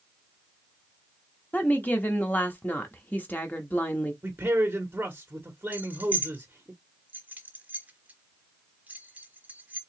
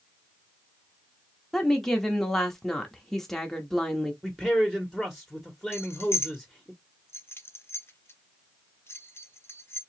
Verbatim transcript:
Let me give him the last knot. He staggered blindly. We parried and thrust with the flaming hoses.